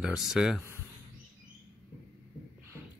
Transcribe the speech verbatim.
درس